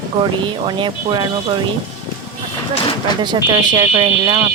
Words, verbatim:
ঘড়ি, অনেক পুরানো ঘড়ি আপনাদের সাথেও শেয়ার করে নিলাম।